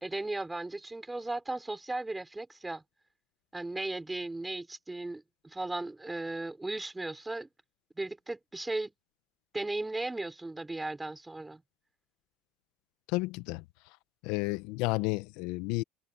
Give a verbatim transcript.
Edemiyor bence çünkü o zaten sosyal bir refleks ya. Yani ne yediğin, ne içtiğin falan e, uyuşmuyorsa birlikte bir şey deneyimleyemiyorsun da bir yerden sonra. Tabii ki de. Ee, yani e, bir